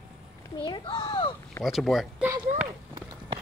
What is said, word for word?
Mirror. Watch it, boy. Dad, look.